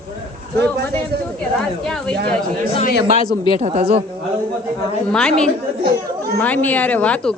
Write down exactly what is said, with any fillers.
બાજુ બેઠા હતા જો મામી મામી અરે વાતો